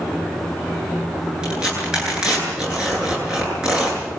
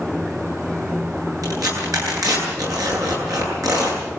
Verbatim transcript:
(no speech)